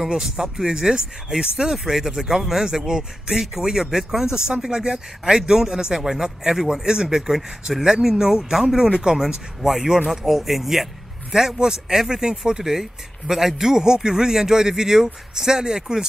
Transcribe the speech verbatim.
will stop to exist? Are you still afraid of the governments that will take away your bitcoins or something like that? I don't understand why not everyone is in Bitcoin. So let me know down below in the comments why you're not all in yet. That was everything for today, but I do hope you really enjoyed the video. Sadly, I couldn't